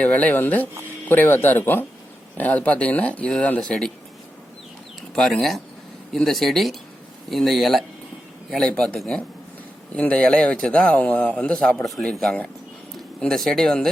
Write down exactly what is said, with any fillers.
விலை வந்து குறைவாக தான் இருக்கும். அது பார்த்தீங்கன்னா இதுதான் அந்த செடி பாருங்கள். இந்த செடி இந்த இலை இலையை பார்த்துங்க. இந்த இலையை வச்சு தான் அவங்க வந்து சாப்பிட சொல்லியிருக்காங்க. இந்த செடி வந்து